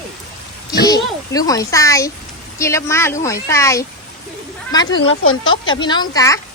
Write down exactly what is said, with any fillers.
กี้หรือหอยทรายกี้แล้วมาหรือหอยทรายมาถึงแล้วฝนตกจ้ะพี่น้องจ้ะ